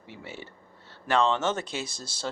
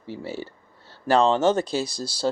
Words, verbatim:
be made. Now, in other cases, such